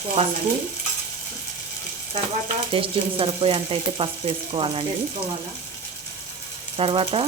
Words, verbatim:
పసుపు తర్వాత టేస్ట్కి సరిపోయేంత అయితే పసుపు వేసుకోవాలండి. తర్వాత